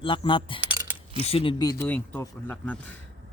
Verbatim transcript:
lock nut, you shouldn't be doing torque on lock nut.